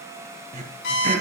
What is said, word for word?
(no speech)